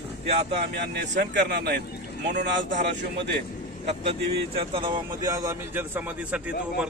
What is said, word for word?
ते आता आम्ही अन्याय सहन करणार नाहीत. म्हणून आज धाराशिवमध्ये रत्नादेवीच्या तलावामध्ये आज आम्ही जलसमाधीसाठी तो उभारतो.